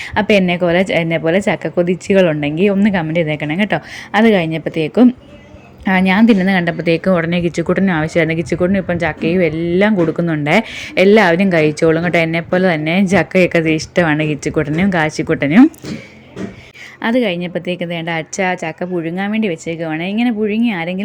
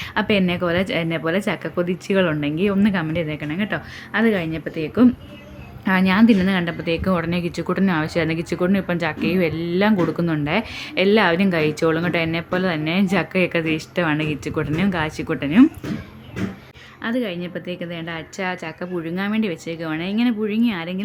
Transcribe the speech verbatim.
അപ്പോൾ എന്നെ പോലെ എന്നെ പോലെ ചക്ക കൊതിച്ചുകളുണ്ടെങ്കിൽ ഒന്ന് കമൻറ്റ് ചെയ്തേക്കണം കേട്ടോ. അത് കഴിഞ്ഞപ്പോഴത്തേക്കും ഞാൻ തിന്നുന്ന കണ്ടപ്പോഴത്തേക്കും ഉടനെ കിച്ചുക്കുട്ടനും ആവശ്യമായിരുന്നു. കിച്ചുക്കുട്ടനും ഇപ്പം ചക്കയും എല്ലാം കൊടുക്കുന്നുണ്ട്, എല്ലാവരും കഴിച്ചോളും കേട്ടോ. എന്നെപ്പോലെ തന്നെ ചക്കയൊക്കെ ഇഷ്ടമാണ് കിച്ചുക്കുട്ടനും കാശിക്കുട്ടനും. അത് കഴിഞ്ഞപ്പോഴത്തേക്ക് വേണ്ട അച്ഛ ചക്ക പുഴുങ്ങാൻ വേണ്ടി വെച്ചേക്കുവാണ്. ഇങ്ങനെ പുഴുങ്ങി ആരെങ്കിലും